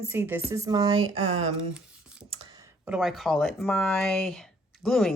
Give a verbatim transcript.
See, this is my, um, what do I call it? My gluing